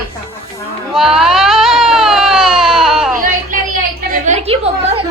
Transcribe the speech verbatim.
wow ఇలా ఇట్లా ఇట్లా ఎవరికి బొబ్బ